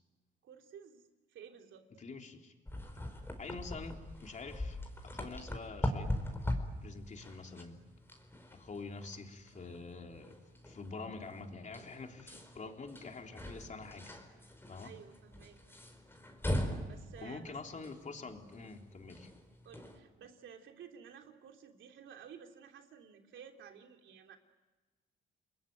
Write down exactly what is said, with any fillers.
كورسز في ايه بالظبط؟ انت ليه مش عايز مثلا مش عارف اقوي نفسي بقى شويه برزنتيشن مثلا، اقوي نفسي في في برامج عامه، يعني عارف احنا في برامج احنا مش عارفين لسه عنها حاجه، فاهمه؟ ايوه فاهمك. بس وممكن بس اصلا فرصه امم كملي. قولي. بس فكره ان انا اخد كورسز دي حلوه قوي، بس انا حاسه ان كفايه تعليم يعني.